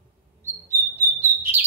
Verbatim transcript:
(no speech)